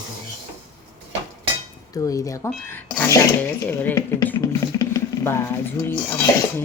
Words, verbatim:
তো এই দেখো ঠান্ডা হয়ে গেছে, এবারে একটা ঝুড়ি বা ঝুড়ি আমার কাছে